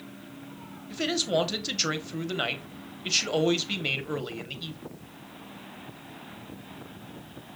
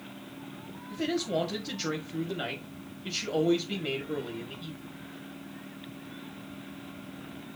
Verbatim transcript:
If it is wanted to drink through the night, it should always be made early in the evening.